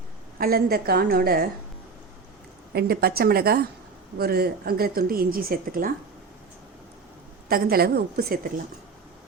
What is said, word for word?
அளந்த கானோட ரெண்டு பச்சை மிளகாய், ஒரு அங்கலத்துண்டு இஞ்சி சேர்த்துக்கலாம். தகுந்தளவு உப்பு சேர்த்துக்கலாம்.